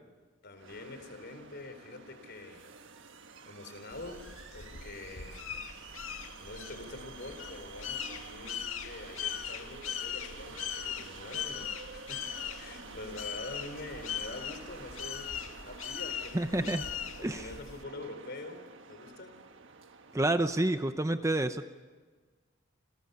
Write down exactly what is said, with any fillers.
También excelente, fíjate que emocionado porque no sé si te gusta el fútbol, pero bueno, que ayer estaba pues la verdad a mí me, me da gusto, no sé a ti, a quien el fútbol europeo, ¿te gusta? Claro, sí, justamente de eso